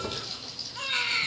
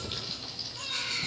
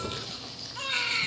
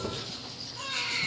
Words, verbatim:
(no speech)